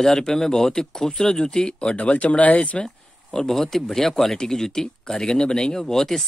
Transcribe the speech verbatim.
हजार रुपए में बहुत ही खूबसूरत जूती और डबल चमड़ा है इसमें और बहुत ही बढ़िया क्वालिटी की जूती कारीगर ने बनाई है और बहुत ही